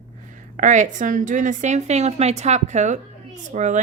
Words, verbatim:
All right, so I'm doing the same thing with my top coat, swirling.